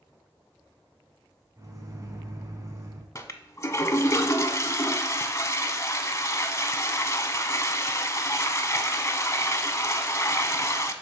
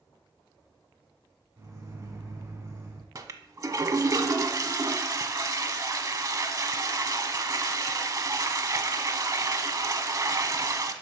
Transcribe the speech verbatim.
(no speech)